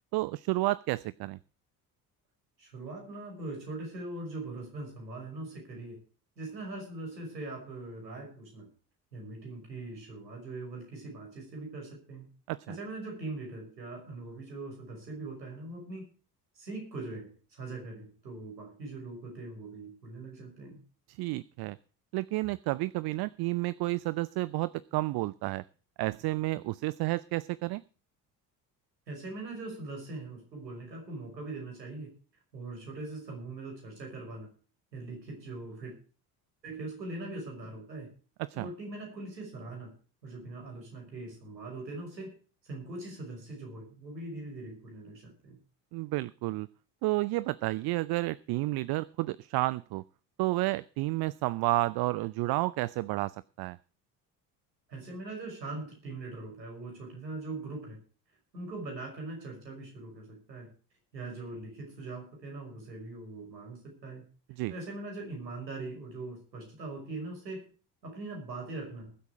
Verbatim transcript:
तो शुरुआत कैसे करें? शुरुआत ना आप छोटे से और जो भरोसेमंद संवाद है ना उससे करिए, जिसमें हर सदस्य से आप राय पूछना या मीटिंग की शुरुआत जो है वो हल्की सी बातचीत से भी कर सकते हैं। अच्छा। ऐसे में जो टीम लीडर या अनुभवी जो सदस्य भी होता है ना वो अपनी सीख को जो है साझा करे, तो बाकी जो लोग होते हैं वो भी खुलने लग जाते हैं। ठीक है। लेकिन कभी-कभी ना टीम में कोई सदस्य बहुत कम बोलता है। ऐसे में उसे सहज कैसे करें? ऐसे में ना जो सदस्य हैं उसको बोलने का आपको मौका भी देना चाहिए, और छोटे से समूह में तो चर्चा करवाना या लिखित जो फीडबैक है उसको लेना भी असरदार होता है। अच्छा। तो टीम में ना खुली सी सराहना और जो बिना आलोचना के संवाद होते हैं ना उससे संकोची सदस्य जो है वो भी धीरे धीरे खुलने लग जाते हैं। बिल्कुल। तो ये बताइए, अगर टीम लीडर खुद शांत हो, तो वह टीम में संवाद और जुड़ाव कैसे बढ़ा सकता है? ऐसे में ना जो शांत टीम लीडर होता है वो छोटे से ना जो ग्रुप है उनको बनाकर ना चर्चा भी शुरू कर सकता है, या जो लिखित सुझाव होते हैं ना उसे भी वो मांग सकता है। जी। तो ऐसे में ना जो ईमानदारी और जो स्पष्टता होती है ना उससे अपनी ना बातें रखना